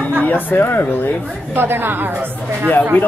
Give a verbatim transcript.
Yes, they are, I believe. But they're not ours. They're not yeah, we don't.